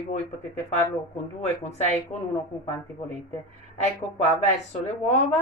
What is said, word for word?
voi potete farlo con due, con sei, con uno, con quanti volete. Ecco qua, verso le uova